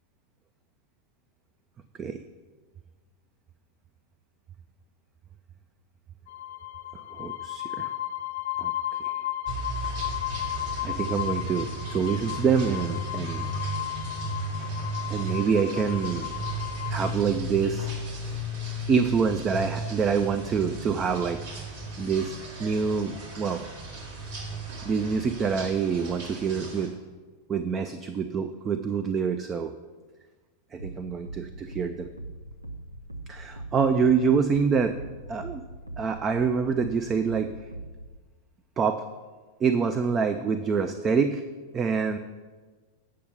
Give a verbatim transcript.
Okay. Hozier. Okay. I think I'm going to to listen to them, and and, and maybe I can have like this influence that I that I want to to have, like this new, well, this music that I want to hear with with message, with lu- with good lyrics. So I think I'm going to to hear them. Oh, you you were saying that. Uh, uh, I remember that you said like pop. It wasn't like with your aesthetic, and